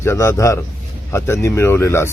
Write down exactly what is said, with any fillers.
जनाधार हा त्यांनी मिळवलेला असतो.